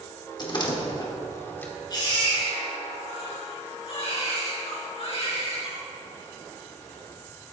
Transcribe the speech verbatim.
(no speech)